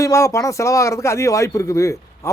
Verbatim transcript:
அதிகமாக பணம் செலவாகிறதுக்கு அதிக வாய்ப்பு இருக்குது.